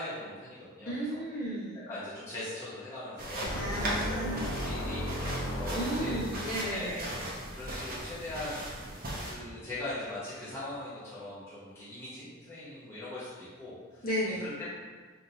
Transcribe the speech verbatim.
보는 편이거든요. 그래서 음. 약간 이제 좀 제스처도 해 가면서 아. 미리 어 이제 음 네. 네네. 그런 식으로 최대한 그 제가 이제 마치 그 상황인 것처럼 좀 이렇게 이미지 트레이닝 뭐 이런 걸 수도 있고 그럴 네네. 때